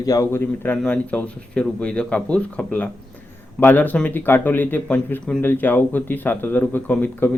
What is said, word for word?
आवक होती मित्रांनो आणि चौसष्टशे रुपये इथं कापूस खपला. बाजार समिती काटोल येथे पंचवीस क्विंटलची आवक होती. सात हजार रुपये कमीत कमी